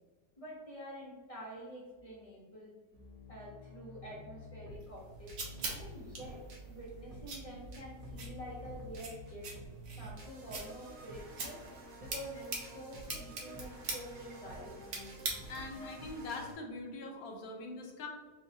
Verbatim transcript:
but they are entirely explainable uh, through atmospheric optics, and yet witnessing them can feel like a rare gift, something almost spiritual because it's so fleeting and so precise. And I think that's the beauty of observing the sky.